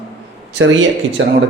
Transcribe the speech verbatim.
ചെറിയ കിച്ചണും കൂടെ